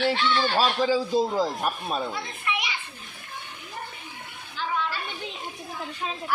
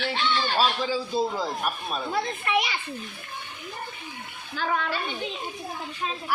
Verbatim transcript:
ভর করে দৌড়ায় ঝাপ মারে।